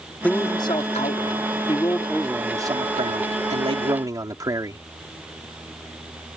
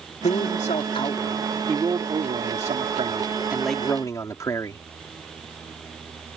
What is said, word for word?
Flinging himself outward, he rolled over in the soft ground and lay groaning on the prairie.